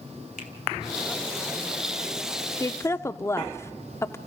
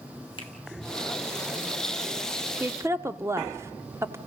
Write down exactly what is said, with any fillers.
We've put up a bluff, a